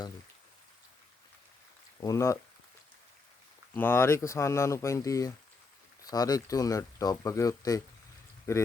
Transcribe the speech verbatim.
ਉਹਨਾਂ ਮਾਰ ਹੀ ਕਿਸਾਨਾਂ ਨੂੰ ਪੈਂਦੀ ਹੈ। ਸਾਰੇ ਝੋਨੇ ਡੁੱਬ ਗਏ ਉੱਤੇ।